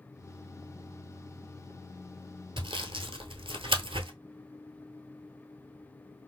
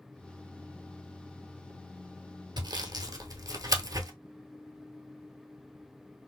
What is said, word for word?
(no speech)